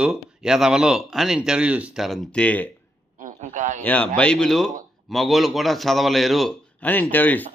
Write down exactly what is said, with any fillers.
ఎదవలో అని ఇంటర్వ్యూ ఇస్తారు అంతే. బైబిలు మగోళ్ళు కూడా చదవలేరు అని ఇంటర్వ్యూ ఇస్తారు.